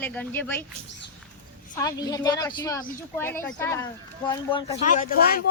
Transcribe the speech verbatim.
ગણજે ભાઈ સાત વીસ હજાર બીજું કોઈ નહીં. ફોન બોન કશું